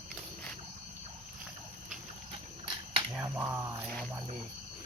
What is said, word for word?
Yaman, yaman değil.